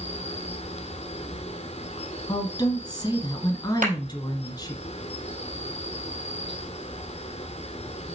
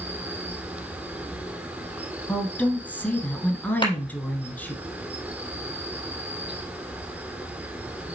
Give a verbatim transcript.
Oh, don't say that when I'm enjoying it.